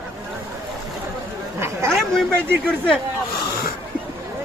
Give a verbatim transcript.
আরে মুই বাজি করছে